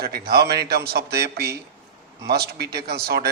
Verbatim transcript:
thirteen. How many terms of the A P must be taken so that